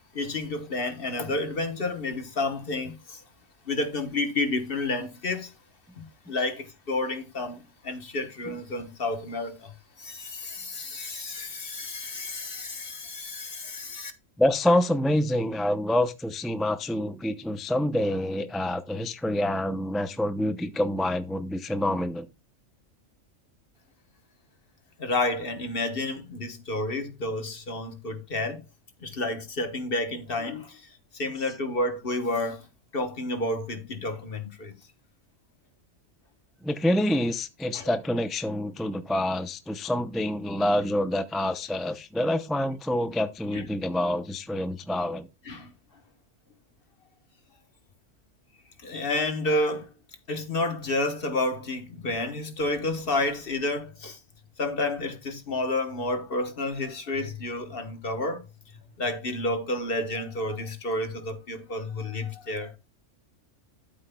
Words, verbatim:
Itching to plan another adventure, maybe something with a completely different landscapes, like exploring some ancient ruins in South America. That sounds amazing. I'd love to see Machu Picchu someday. Uh, the history and natural beauty combined would be phenomenal. Right, and imagine the stories those stones could tell. It's like stepping back in time, similar to what we were talking about with the documentaries. It really is. It's that connection to the past, to something larger than ourselves, that I find so captivating about history and travel. And uh, it's not just about the grand historical sites either. Sometimes it's the smaller, more personal histories you uncover, like the local legends or the stories of the people who lived there.